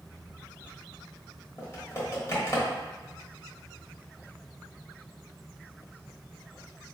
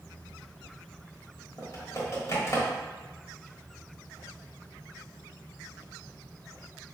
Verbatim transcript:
(no speech)